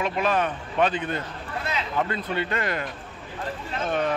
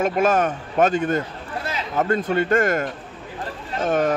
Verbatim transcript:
வாழைப்பழம் பாதிக்குது அப்படின்னு சொல்லிட்டு